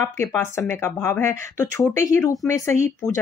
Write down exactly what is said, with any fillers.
आपके पास सम्यक अभाव है तो छोटे ही रूप में सही पूजा